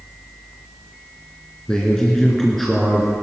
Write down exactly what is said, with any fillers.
They have either contrived